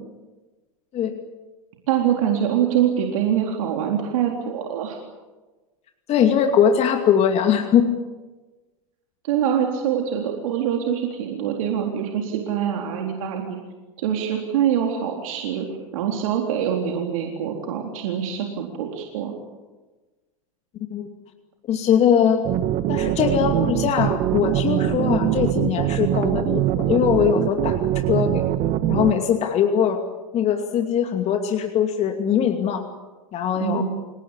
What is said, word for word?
对，但我感觉欧洲比北美好玩太多了。对，因为国家多呀。对啊，而且我觉得欧洲就是挺多地方，比如说西班牙啊、意大利，就是饭又好吃，然后消费又没有美国高，真是很不错。嗯，我觉得但是这边物价，我听说啊，这几年是高的离谱。因为我有时候打车给然后每次打 Uber，那个司机很多其实都是移民嘛，然后有